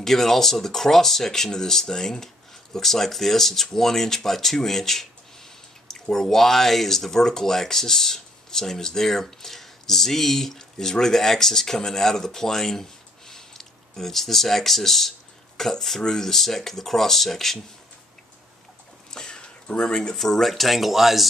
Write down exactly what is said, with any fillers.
Given also the cross section of this thing, looks like this. It's one inch by two inch, where Y is the vertical axis, same as there. Z is really the axis coming out of the plane, and it's this axis cut through the sec the cross section. Remembering that for a rectangle I Z